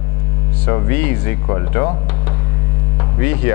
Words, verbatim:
So V is equal to V here